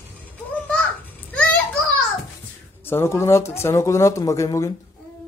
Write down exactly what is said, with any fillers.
Sen okulda ne yaptın? Sen okulda ne yaptın bakayım bugün?